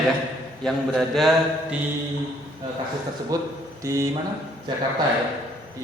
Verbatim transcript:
ya yang berada di uh, kasus tersebut di mana? Jakarta ya.